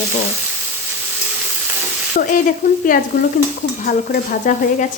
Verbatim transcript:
তো এই দেখুন পেঁয়াজগুলো কিন্তু খুব ভালো করে ভাজা হয়ে গেছে।